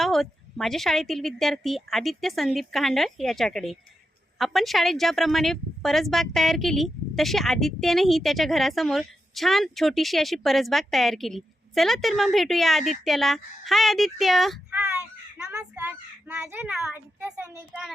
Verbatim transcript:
आहोत माझ्या शाळेतील विद्यार्थी आदित्य संदीप कहांडळ याच्याकडे। आपण शाळेत ज्याप्रमाणे परसबाग तयार केली तशी आदित्यनेही त्याच्या घरासमोर छान छोटीशी अशी परसबाग तयार केली। चला तर मग भेटूया आदित्यला। हाय आदित्य। हाय, नमस्कार, माझे नाव आदित्य संदीप कहांडळ।